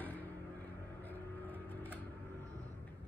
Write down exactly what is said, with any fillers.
(no speech)